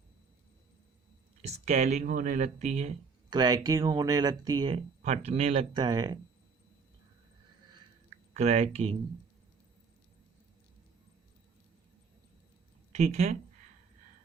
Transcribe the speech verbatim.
Scaling होने लगती है, क्रैकिंग होने लगती है, फटने लगता है, क्रैकिंग, ठीक है।